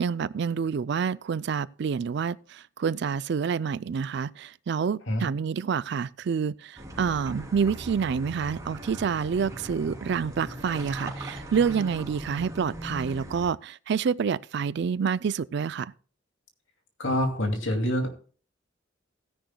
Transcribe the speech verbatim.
ยังแบบยังดูอยู่ว่าควรจะเปลี่ยนหรือว่าควรจะซื้ออะไรใหม่นะคะ แล้วอือฮึถามอย่างงี้ดีกว่าค่ะ คือเอ่อมีวิธีไหนไหมคะเอาที่จะเลือกซื้อรางปลั๊กไฟอะค่ะเลือกยังไงดีคะให้ปลอดภัยแล้วก็ให้ช่วยประหยัดไฟได้มากที่สุดด้วยอะค่ะก็ควรที่จะเลือก